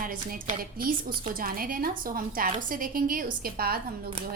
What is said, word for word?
Resonate करे please उसको जाने देना। सो हम टैरो से देखेंगे, उसके बाद हम लोग जो है